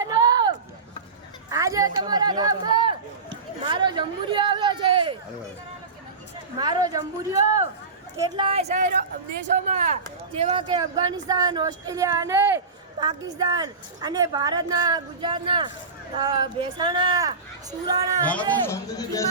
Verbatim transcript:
આજે તમારા ગામમાં મારો જંબુરિયો આવ્યો છે. મારો જંબુરિયો કેટલાય શહેરો દેશોમાં જેવા કે અફઘાનિસ્તાન, ઓસ્ટ્રેલિયા અને પાકિસ્તાન અને ભારતના ગુજરાતના ભેસાણા, સુરાણા